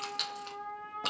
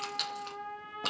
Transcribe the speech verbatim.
(no speech)